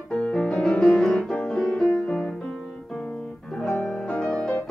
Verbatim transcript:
(no speech)